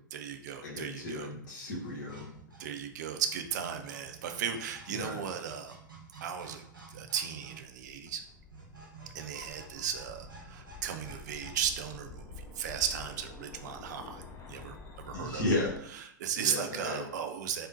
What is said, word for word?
There you go, there you go. There you go, it's a good time, man. It's my favorite you know what, uh, I was a a teenager in the eighties, and they had this, uh, coming of age stoner movie, Fast Times at Ridgemont High. You ever ever heard of it? Yeah. It's it's Yeah, like, uh, I oh, who's that